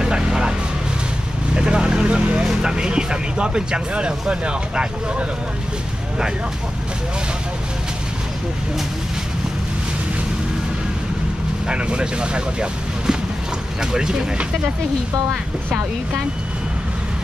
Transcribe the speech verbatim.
等下来，哎，这个可能十年、二十年都要变僵尸。两份了，来，来。来，两份的先到泰国店，两个人一瓶的。这个是鱼煲啊，小鱼干。